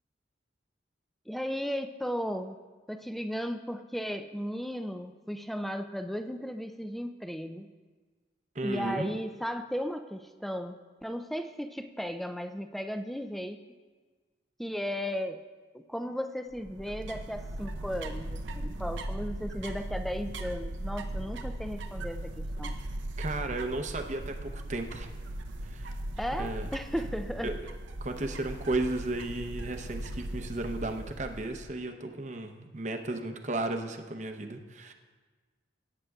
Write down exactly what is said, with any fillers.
E aí, Heitor, tô te ligando porque, menino, fui chamado para duas entrevistas de emprego. E Uhum. aí, sabe, tem uma questão que eu não sei se te pega, mas me pega de jeito, que é como você se vê daqui a cinco anos, assim, qual- como você se vê daqui a dez anos. Nossa, eu nunca sei responder essa questão. Cara, eu não sabia até pouco tempo. É? Aconteceram coisas aí recentes que me fizeram mudar muito a cabeça e eu tô com metas muito claras assim pra minha vida.